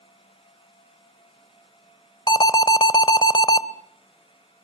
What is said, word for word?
(no speech)